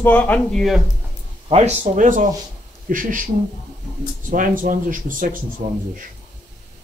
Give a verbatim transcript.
war an die Reichsverweser-Geschichten zweiundzwanzig bis sechsundzwanzig.